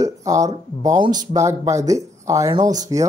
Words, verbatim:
are bounced back by the ionosphere